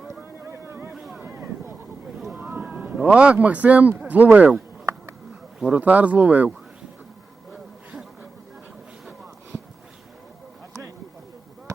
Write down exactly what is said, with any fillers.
Ох, Максим зловив. Воротар зловив.